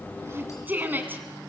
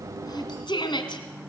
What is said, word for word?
Damn it!